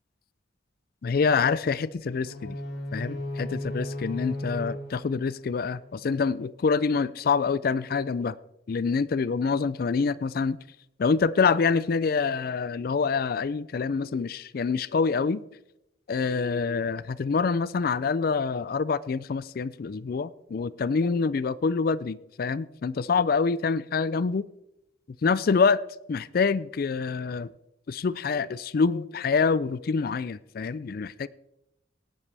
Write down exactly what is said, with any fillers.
ما هي عارف، هي حتة الريسك دي، فاهم؟ حتة الريسك ان انت تاخد الريسك بقى. اصل انت الكورة دي ما- صعب قوي تعمل حاجة جنبها، لان انت بيبقى معظم تمارينك مثلا، لو انت بتلعب يعني في نادي آه، اللي هو آه، اي كلام مثلا، مش يعني مش قوي قوي، آه، هتتمرن مثلا على الاقل اربع ايام خمس ايام في الاسبوع، والتمرين بيبقى كله بدري، فاهم؟ فانت صعب قوي تعمل حاجة جنبه. وفي نفس الوقت محتاج آه، اسلوب حياة اسلوب حياة وروتين معين، فاهم؟ يعني محتاج